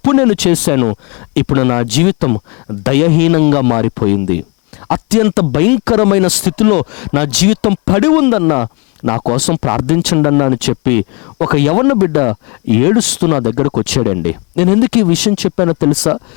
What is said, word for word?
తప్పు నేను చేశాను, ఇప్పుడు నా జీవితం దయహీనంగా మారిపోయింది, అత్యంత భయంకరమైన స్థితిలో నా జీవితం పడి ఉందన్నా, నా కోసం ప్రార్థించండి అన్నా అని చెప్పి ఒక యవ్వన బిడ్డ ఏడుస్తూ నా దగ్గరకు వచ్చాడండి. నేను ఎందుకు ఈ విషయం చెప్పానో తెలుసా?